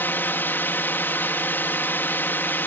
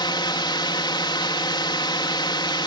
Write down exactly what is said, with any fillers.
(no speech)